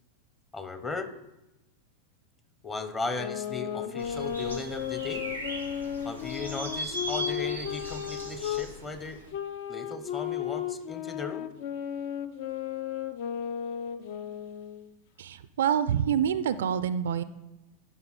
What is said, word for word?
However, while Ryan is the official villain of the day, have you noticed how their energy completely shifts whether little Tommy walks into the room? Well, you mean the golden boy.